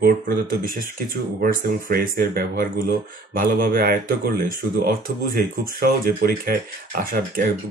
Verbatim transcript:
board প্রদত্ত বিশেষ কিছু ওয়ার্ডস এবং ফ্রেজের ব্যবহারগুলো ভালোভাবে আয়ত্ত করলে শুধু অর্থ বুঝেই খুব সহজে পরীক্ষায় আসা